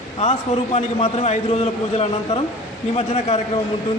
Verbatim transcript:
ఆ స్వరూపానికి మాత్రమే ఐదు రోజుల పూజల అనంతరం నిమజ్జన కార్యక్రమం ఉంటుంది.